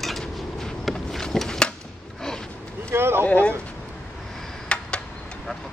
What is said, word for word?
You good? I'll